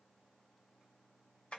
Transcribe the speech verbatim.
(no speech)